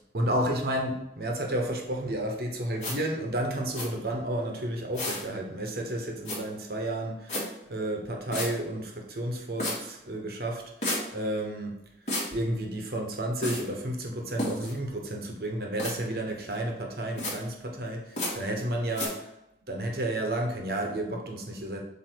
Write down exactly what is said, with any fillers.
Und auch, ich meine, Merz hat ja auch versprochen, die AfD zu halbieren und dann kannst du so eine Brandmauer natürlich aufrechterhalten. Merz hätte es jetzt in seinen zwei Jahren äh, Partei- und Fraktionsvorsitz äh, geschafft, ähm, irgendwie die von zwanzig oder fünfzehn Prozent auf sieben Prozent zu bringen, dann wäre das ja wieder eine kleine Partei, eine Kleinstpartei. Dann hätte man ja, dann hätte er ja sagen können, ja, ihr bockt uns nicht, ihr seid